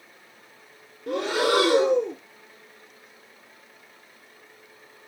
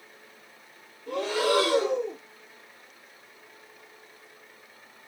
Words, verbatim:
(no speech)